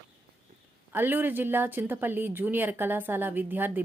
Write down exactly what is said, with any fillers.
అల్లూరు జిల్లా చింతపల్లి జూనియర్ కళాశాల విద్యార్థి